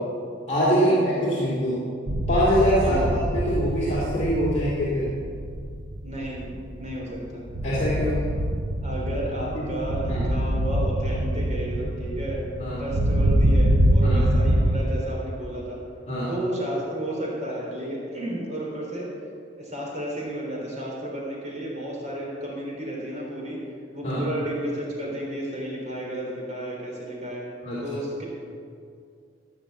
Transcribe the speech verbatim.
आज अगर मैं कुछ लिख दूं, पांच हजार साल बाद में क्या वो भी शास्त्र ही हो जाएंगे फिर? नहीं, नहीं हो सकता। ऐसा क्यों? अगर आपका हाँ। लिखा हुआ ऑथेंटिक है एकदम, ठीक है, हाँ। ट्रस्टवर्दी है, और हाँ। वैसा ही हो रहा है जैसा आपने बोला था, तो हाँ। वो शास्त्र हो सकता है। लेकिन और ऊपर से शास्त्र ऐसे नहीं बन जाते। शास्त्र बनने के लिए बहुत सारे कम्युनिटी रहती है ना पूरी, वो हाँ। पूरा डीप रिसर्च करते हैं कि ये सही लिखा है, गलत लिखा है, कैसे लिखा है। तो अच्छा। उसके